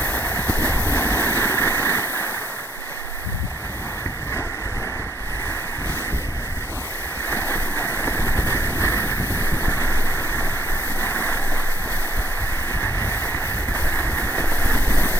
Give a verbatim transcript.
(no speech)